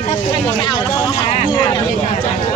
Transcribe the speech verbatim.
ถ้าใครไม่เอาแล้วเขาหา